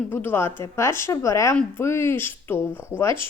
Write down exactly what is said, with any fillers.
будувати. Перше беремо виштовхувач.